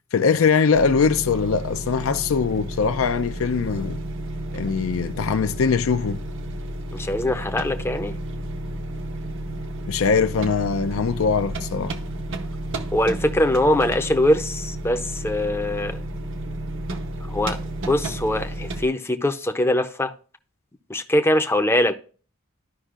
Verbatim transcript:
في الاخر يعني لقى الورث ولا لا؟ اصل انا حاسه بصراحة يعني فيلم، يعني تحمستني اشوفه. مش عايزني احرق لك يعني. مش عارف، انا أنا هموت واعرف بصراحة. هو الفكرة ان هو ما لقاش الورث، بس آه، هو بص، هو في في قصة كده لفة، مش كده كده مش هقولها لك.